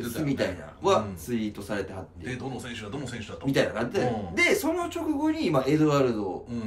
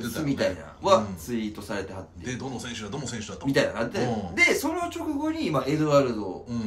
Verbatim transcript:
みたいなはツイートされてはって、でどの選手がどの選手だとみたいななって、でその直後に今エドワルド